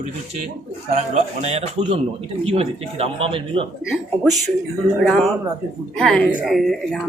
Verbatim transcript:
হচ্ছে তারা মানে একটা সৌজন্য, এটা কিভাবে দেখছে? কি রামবামের বিনা? অবশ্যই রাম, হ্যাঁ রাম